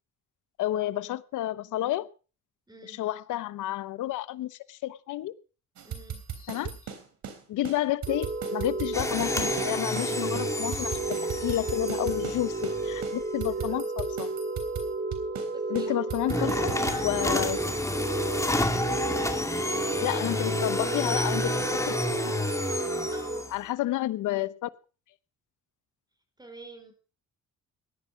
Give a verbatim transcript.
وبشرت بصلايه، مم. شوحتها مع ربع قرن فلفل حامي. مم. تمام. جيت بقى جبت ايه، ما جبتش بقى طماطم، انا مش مجرد طماطم عشان تبقى تقيله كده بقى وجوسي. جبت برطمان صلصه، جبت برطمان صلصه و لا ما انت بتطبخيها بقى انت على حسب نوع الصلصه. تمام.